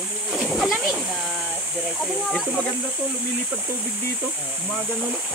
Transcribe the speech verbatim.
Alamig. Ito maganda to, lumilipad tubig dito. Mga ganun.